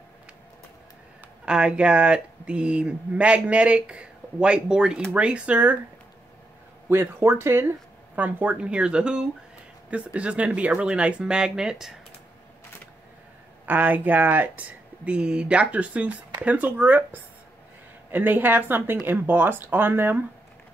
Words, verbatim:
I got the magnetic whiteboard eraser with Horton from Horton Hears a Who. This is just going to be a really nice magnet. I got the Doctor Seuss pencil grips, and they have something embossed on them.